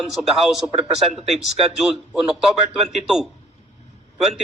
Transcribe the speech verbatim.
of the House of Representatives scheduled on October twenty-second, twenty